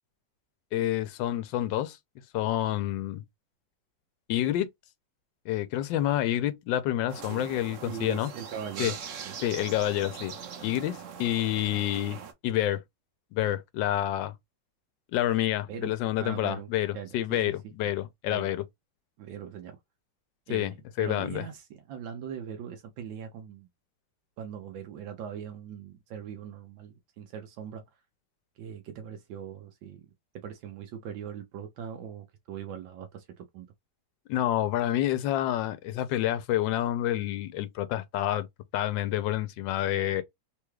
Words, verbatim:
Eh, son, son dos, que son Ygritte, eh, creo que se llamaba Ygritte, la primera sombra que él consigue, Ygritte, ¿no? el caballero, Sí, sí. sí, el caballero, sí. Ygritte y, y Bear, Bear, la, la hormiga de Vero. la segunda Ah, temporada. Vero. Vero, Ya, ya. sí, Sí, sí, Vero, sí. Vero, era Vero. Vero. Vero se llama. Sí, Eh, pero exactamente. mira, sí, hablando de Vero, esa pelea con cuando Vero era todavía un ser vivo normal, sin ser sombra, ¿qué, qué te pareció? Si te pareció muy superior el prota o que estuvo igualado hasta cierto punto. No, para mí esa, esa pelea fue una donde el, el prota estaba totalmente por encima de,